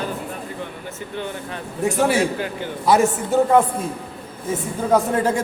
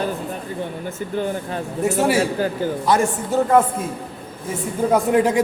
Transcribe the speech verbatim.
দেখছো নি? আর ছিদ্র কাজ কি? এই ছিদ্র কাজ হলে এটাকে